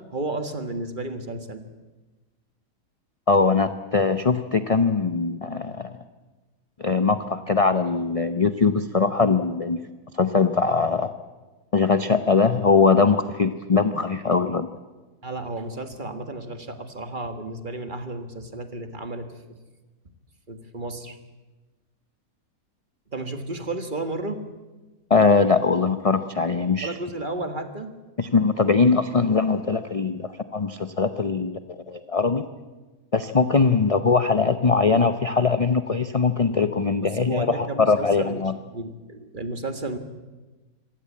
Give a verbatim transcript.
هو اصلا بالنسبه لي مسلسل. او انا ت- شفت كم آه، آه، مقطع كده على اليوتيوب الصراحة. المسلسل بتاع أشغال شقة ده، هو دمه خفيف، دمه خفيف أوي الواد. لا لا، هو مسلسل عامه اشغال شقه بصراحه بالنسبه لي من احلى المسلسلات اللي اتعملت في في, في مصر. انت ما شفتوش خالص ولا مره؟ آه لا والله ما اتفرجتش عليه. ولا مش الجزء الاول حتى؟ مش من متابعين أصلا زي ما قلت لك الأفلام أو المسلسلات العربي. بس ممكن لو هو حلقات معينة وفي حلقة منه كويسة ممكن تريكومندها بص، لي هو ده أروح أتفرج عليها كمسلسل النهاردة. المسلسل